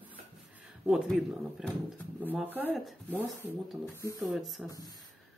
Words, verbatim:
Вот видно, она прям вот намокает, масло, вот оно впитывается.